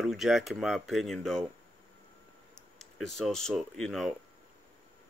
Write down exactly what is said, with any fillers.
New Jack, in my opinion, though, it's also, you know,